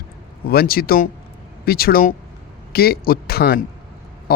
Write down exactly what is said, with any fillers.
वंचितों, पिछड़ों के उत्थान